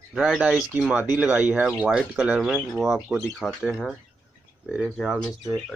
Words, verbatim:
Red ice की मादी लगाई है वाइट कलर में, वो आपको दिखाते हैं। मेरे ख्याल में इस पर